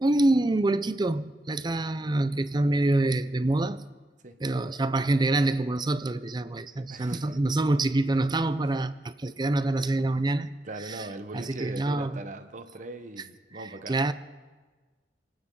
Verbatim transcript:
Un bolichito de acá que está medio de, de moda, sí. Pero ya para gente grande como nosotros, que ya, pues, ya, ya no, no somos chiquitos, no estamos para hasta quedarnos hasta las seis de la mañana. Claro, no, el boliche así que no, hasta las dos, tres y vamos para acá. Claro.